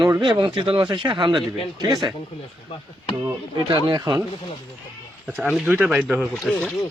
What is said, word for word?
উঠবে এবং চিতল মাছ এসে হামলা দিবে, ঠিক আছে? তো এটা আমি এখন, আচ্ছা আমি দুইটা বাইট ব্যবহার করতেছি।